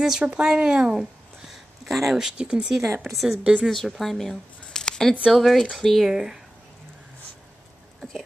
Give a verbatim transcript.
business reply mail. God, I wish you can see that, but it says business reply mail. And it's so very clear. Okay,